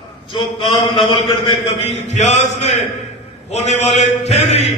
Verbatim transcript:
जो काम नवलगढ़ में कभी इतिहास में होने वाले थे नहीं।